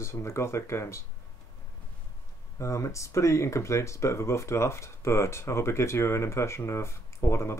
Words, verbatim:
from the Gothic games. Um, it's pretty incomplete, it's a bit of a rough draft, but I hope it gives you an impression of what I'm about.